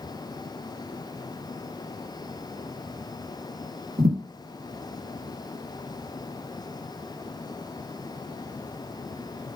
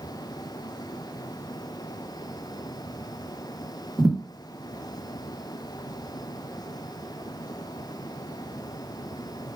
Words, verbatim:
(no speech)